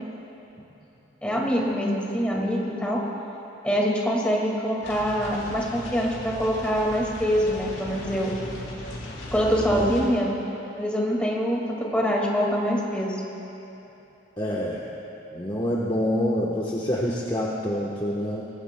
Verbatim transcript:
é amigo mesmo, assim, amigo e tal, é, a gente consegue colocar mais confiante para colocar mais peso, né? Pelo menos eu, quando eu tô só ouvindo, às vezes eu não tenho tanta coragem de colocar mais peso. É, não é bom você se arriscar tanto, né?